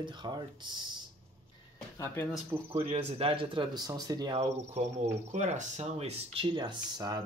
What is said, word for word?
Hearts. Apenas por curiosidade, a tradução seria algo como coração estilhaçado.